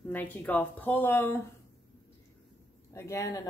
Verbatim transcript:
Nike Golf Polo. Again, another